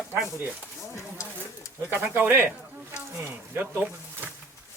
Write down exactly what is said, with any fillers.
ทางผู้เดียวเฮ้ยกลับทางเก่าเด้อืมเดี๋ยวตก